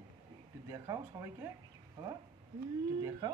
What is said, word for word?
একটু দেখাও সবাইকে, বাবা একটু দেখাও।